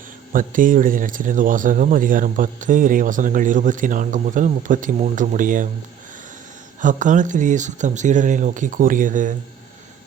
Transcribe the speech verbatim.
மத்தேயு எழுதிய நற்செய்தியிலிருந்து வாசகம். அதிகாரம் பத்து, இறை வசனங்கள் இருபத்தி நான்கு முதல் முப்பத்தி மூன்று முடிய. அக்காலத்தில் இயேசு தம் சீடர்களை நோக்கி கூறியது: